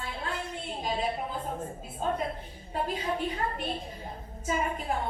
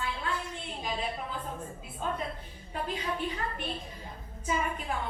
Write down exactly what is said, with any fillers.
lining, nggak ada chromosomal disorder. Tapi hati-hati cara kita